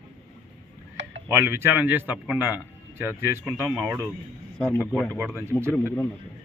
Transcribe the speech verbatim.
వాళ్ళు విచారణ చేసి తప్పకుండా చేసుకుంటాం. మా వాడు కొట్టకూడదని చెప్పి